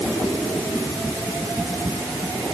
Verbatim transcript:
(no speech)